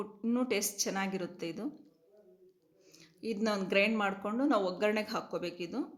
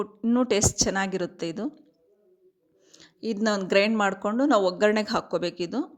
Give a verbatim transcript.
ಇನ್ನೂ ಟೇಸ್ಟ್ ಚೆನ್ನಾಗಿರುತ್ತೆ ಇದು. ಇದನ್ನ ಒಂದು ಗ್ರೈಂಡ್ ಮಾಡಿಕೊಂಡು ನಾವು ಒಗ್ಗರಣೆಗೆ ಹಾಕ್ಕೋಬೇಕಿದು.